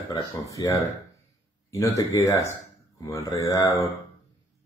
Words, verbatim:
para confiar y no te quedas como enredado